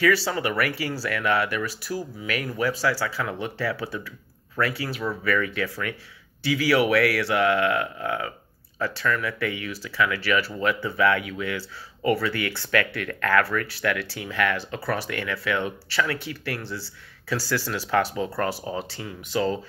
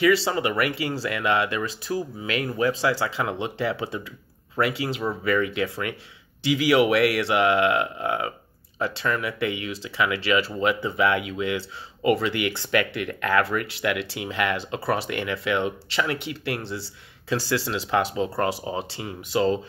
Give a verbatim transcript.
here's some of the rankings, and uh, there was two main websites I kind of looked at, but the rankings were very different. D V O A is a, a, a term that they use to kind of judge what the value is over the expected average that a team has across the N F L, trying to keep things as consistent as possible across all teams. So